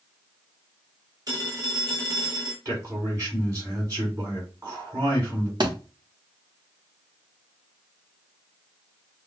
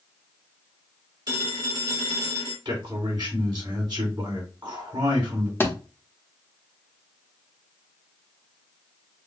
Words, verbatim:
Declaration is answered by a cry from the